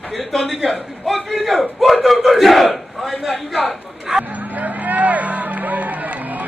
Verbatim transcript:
Get it done together. All three together. One, two, three. Yeah. All right, Matt, you got it.